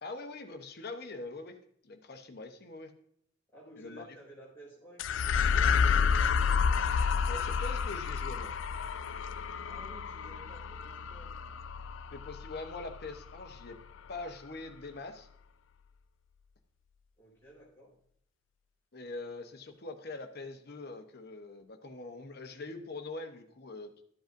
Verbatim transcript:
Ah oui, oui, bah, celui-là, oui, euh, oui, oui. Le Crash Team Racing, oui, oui. Ah, donc Et le c'est toi qui Mario. avais la P S un et qui jouait dessus. Euh, sur P S deux, je l'ai joué, moi. Ah oui, tu les avais là pour P S deux. Mais possible, ouais, moi, la P S un, j'y ai pas joué des masses. Ok, d'accord. Et euh, c'est surtout après à la P S deux euh, que bah, quand on- je l'ai eu pour Noël, du coup, euh,